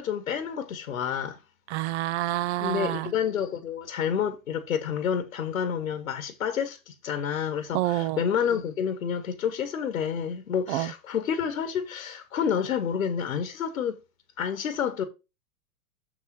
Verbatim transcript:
좀 빼는 것도 좋아. 근데 아. 일반적으로 잘못 이렇게 담겨 담가 놓으면 맛이 빠질 수도 있잖아. 그래서 어. 웬만한 고기는 그냥 대충 씻으면 돼. 뭐 어. 고기를 사실 그건 나도 잘 모르겠네. 안 씻어도 안 씻어도